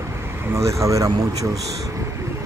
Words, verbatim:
No deja ver a muchos